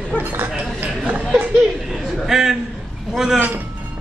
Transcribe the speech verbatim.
And for the